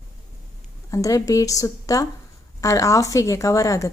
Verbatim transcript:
ಅಂದರೆ ಬೀಡ್ ಸುತ್ತ ಹಾಫಿಗೆ ಕವರ್ ಆಗುತ್ತೆ.